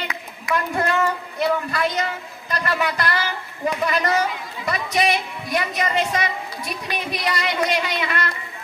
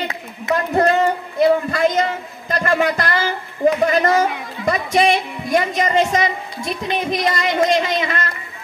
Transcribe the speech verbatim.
बंधुओं एवं भाइयों तथा माताओं व बहनों, बच्चे, यंग जनरेशन जितने भी आए हुए हैं यहाँ